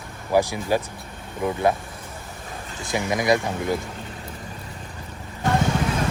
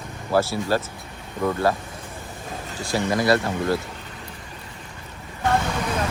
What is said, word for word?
वाशिंदलाच रोडला शेंगदाणे घ्यायला थांबलेलो होतो.